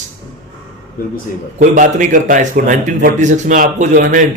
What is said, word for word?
बिल्कुल सही बात, कोई बात नहीं करता इसको। नाइनटीन फोर्टी सिक्स में आपको जो है ना